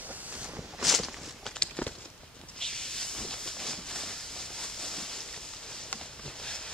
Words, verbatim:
(no speech)